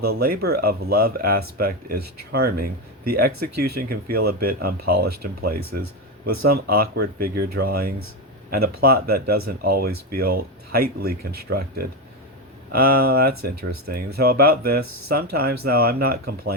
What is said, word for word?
The labor of love aspect is charming. The execution can feel a bit unpolished in places, with some awkward figure drawings, and a plot that doesn't always feel tightly constructed. Uh, that's interesting. So about this, sometimes now I'm not complaining.